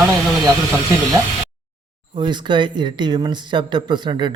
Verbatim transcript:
എന്നുള്ളത് യാതൊരു സംശയമില്ല. OISCA Iritty women's chapter president